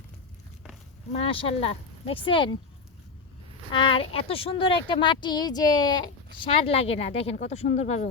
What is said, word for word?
মাশাআল্লাহ দেখছেন। আর এত সুন্দর একটা মাটি যে সার লাগে না, দেখেন কত সুন্দরভাবে